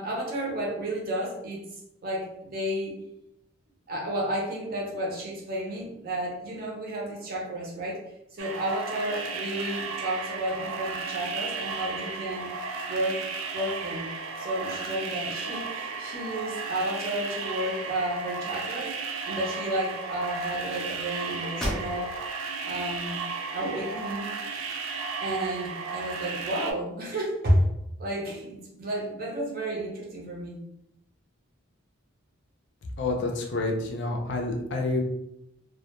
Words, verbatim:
Avatar, what it really does, it's like they, uh, well, I think that's what she explained me, that, you know, we have these chakras, right? So Avatar really talks about the different chakras and how you can work, work them. So she told me that she, she used Avatar to work uh, her chakras, and that she like uh, had like a very emotional um, awakening, and I was like, wow, like it's like that was very interesting for me. Oh, that's great. You know, I I